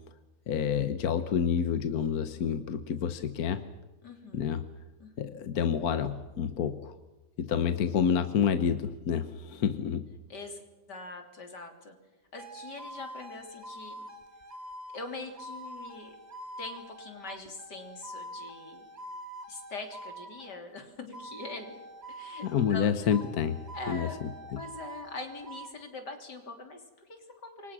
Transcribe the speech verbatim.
é, de alto nível, digamos assim, para o que você quer, uhum. né? É, demora um pouco. E também tem que combinar com o marido, né? Exato, exato. Aqui ele já aprendeu assim que eu meio que tenho um pouquinho mais de senso de estética, eu diria, do que ele. A mulher Então, sempre tem. A mulher é, sempre tem. pois é. Aí no início ele debatia um pouco, mas por que que você comprou